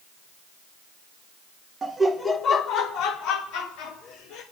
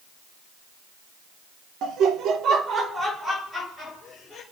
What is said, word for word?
(no speech)